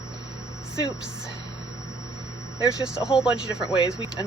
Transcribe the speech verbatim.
soups. There's just a whole bunch of different ways. We